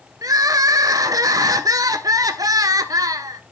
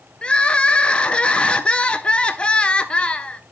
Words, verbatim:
(no speech)